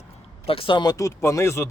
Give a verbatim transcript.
Так само тут по низу